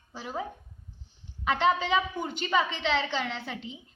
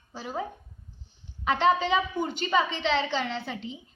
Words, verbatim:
बरोबर. आता आपल्याला पुढची पाकळी तयार करण्यासाठी